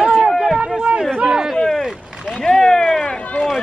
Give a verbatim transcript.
Oh, get out of the way! Yeah, boy.